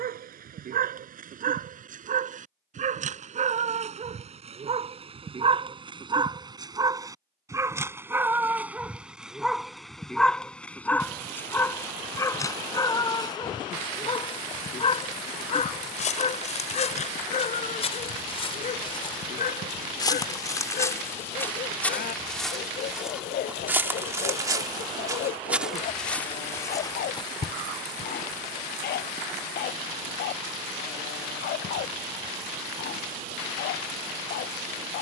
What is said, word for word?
(no speech)